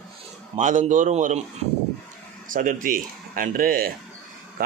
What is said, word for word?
மாதந்தோறும் வரும் சதுர்த்தி அன்று